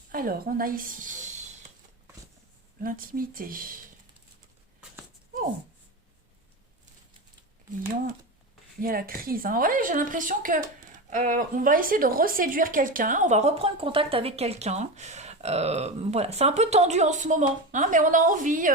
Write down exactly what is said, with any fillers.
Alors, on a ici l'intimité. Oh, Lion, il y a la crise. Hein. Ouais, j'ai l'impression que euh, on va essayer de reséduire quelqu'un. On va reprendre contact avec quelqu'un. Euh, voilà, c'est un peu tendu en ce moment, hein, mais on a envie...